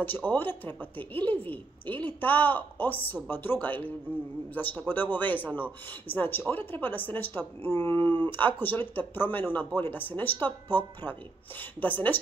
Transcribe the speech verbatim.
Znači ovdje trebate ili vi, ili ta osoba druga, ili za što god je ovo vezano. Znači ovdje treba da se nešto, mm, ako želite promjenu na bolje, da se nešto popravi, da se nešto